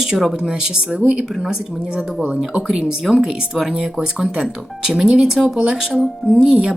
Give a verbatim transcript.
що робить мене щасливою і приносить мені задоволення, окрім зйомки і створення якогось контенту. Чи мені від цього полегшало? Ні, я